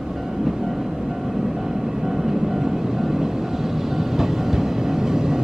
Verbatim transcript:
(no speech)